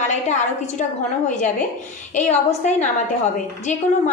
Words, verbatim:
মালাইটা আরও কিছুটা ঘন হয়ে যাবে। এই অবস্থায় নামাতে হবে। যে কোনো